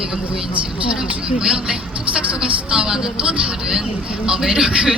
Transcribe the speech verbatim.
연구인 지금 촬영 중이고요. 네, 속삭소가 수다와는 또 다른 어, 매력을